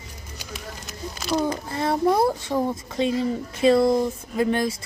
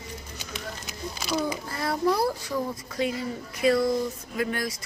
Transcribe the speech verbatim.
For our mulch or cleaning, kills, removes